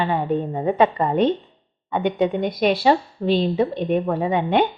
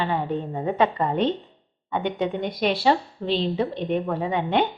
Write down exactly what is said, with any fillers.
ആണ് ആഡ് ചെയ്യുന്നത്. തക്കാളി അതിട്ടതിന് ശേഷം വീണ്ടും ഇതേപോലെ തന്നെ